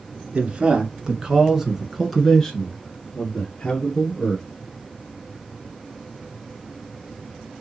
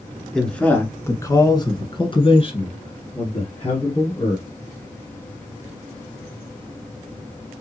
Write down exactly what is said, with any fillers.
In fact, the cause of the cultivation of the habitable earth